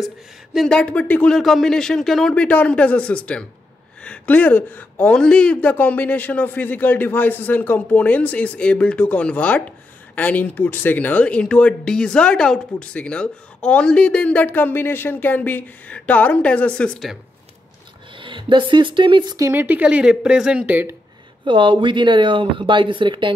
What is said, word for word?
then that particular combination cannot be termed as a system. Clear? Only if the combination of physical devices and components is able to convert an input signal into a desired output signal, only then that combination can be termed as a system. The system is schematically represented uh, within a, uh, by this rectangle